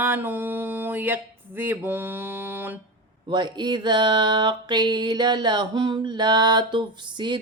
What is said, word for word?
كانوا يكذبون وإذا قيل لهم لا تفسدوا